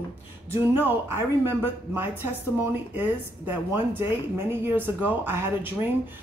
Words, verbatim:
Do know, I remember my testimony is that one day, many years ago, I had a dream